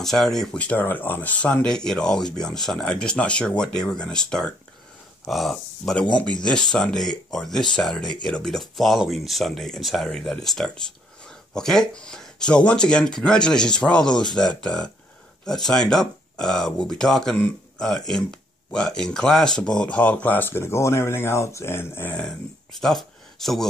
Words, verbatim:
on Saturday. If we start on a Sunday, it'll always be on a Sunday. I'm just not sure what day we're going to start. Uh, but it won't be this Sunday or this Saturday. It'll be the following Sunday and Saturday that it starts. Okay? So once again, congratulations for all those that uh, that signed up. Uh, we'll be talking uh, in uh, in class about how the class is going to go and everything else and, and stuff. So we'll